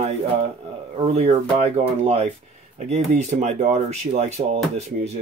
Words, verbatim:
My uh, uh, earlier bygone life. I gave these to my daughter. She likes all of this music.